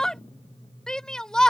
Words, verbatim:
Leave me alone!